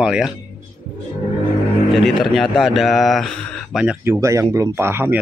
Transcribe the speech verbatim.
ya. Jadi ternyata ada banyak juga yang belum paham ya